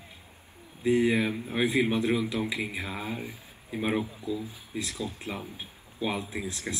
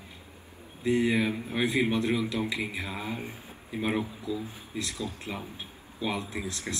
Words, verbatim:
Vi eh, har ju filmat runt omkring här, i Marocko, i Skottland, och allting ska